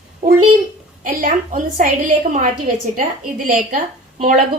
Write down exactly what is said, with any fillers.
ഉള്ളിയും എല്ലാം ഒന്ന് സൈഡിലേക്ക് മാറ്റി വെച്ചിട്ട് ഇതിലേക്ക് മുളക്